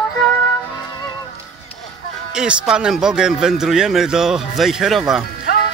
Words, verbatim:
I z Panem Bogiem wędrujemy do Wejherowa.